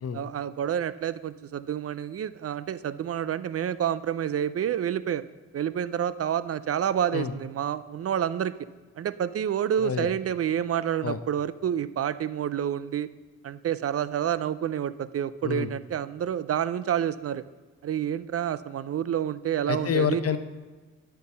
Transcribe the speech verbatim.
హ్మ్. ఆహ్, ఆ గొడవని ఎట్లయితే కొంచెం సద్దుమణిగి ఆహ్, అంటే సద్దుమణగడం అంటే మేమే కాంప్రమైజ్ అయిపోయి వెళ్ళిపోయాం. వెళ్ళిపోయిన తర్వాత, తర్వాత నాకు చాలా హ్మ్. బాధేసింది. మా ఉన్నోళ్ళందరికీ. అంటే ప్రతి ఓడు అయ్యో! సైలెంట్ అయిపోయి ఏం మాట్లాడకుండా ఆ! అప్పటి వరకు ఈ పార్టీ మోడ్‌లో ఉండి, అంటే సరదా సరదా నవ్వుకునేవాడు ప్రతి ఒక్కడు హ్మ్. ఏంటంటే అందరూ దాని గురించి ఆలోచిస్తున్నారు. అరే ఏంట్రా అసలు మన ఊర్లో ఉంటే ఎలా అయితే ఉండేది? ఎవరికైనా